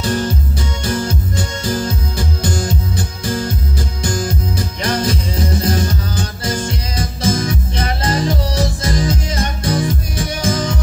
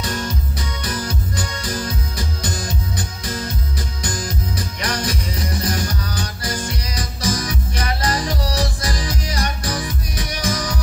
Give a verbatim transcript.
(no speech)